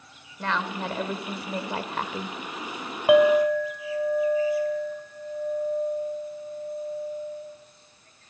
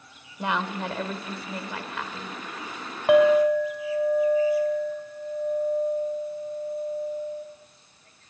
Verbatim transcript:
Now he had everything to make life happy.